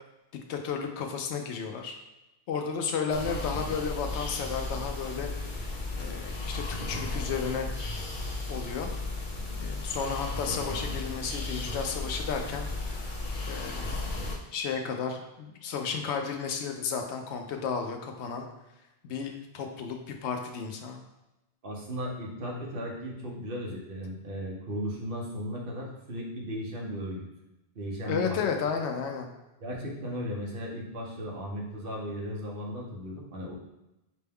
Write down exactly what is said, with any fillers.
diktatörlük kafasına giriyorlar. Orada da söylemler daha böyle vatansever, daha böyle işte Türkçülük üzerine oluyor. Sonra hatta savaşa girilmesi, İkinci Savaşı derken şeye kadar, savaşın kaydedilmesiyle de zaten komple dağılıyor, kapanan bir topluluk, bir parti diyeyim sana. Aslında İttihat ve Terakki'yi çok güzel özetledin. Ee, kuruluşundan sonuna kadar sürekli değişen bir örgüt. Değişen bir Evet parti. evet aynen aynen. Gerçekten öyle. Mesela ilk başları Ahmet Rıza Beylerin zamanında hatırlıyorum. Hani o